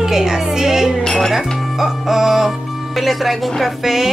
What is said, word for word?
Ok, así. Ahora. Oh, oh. Hoy le traigo un café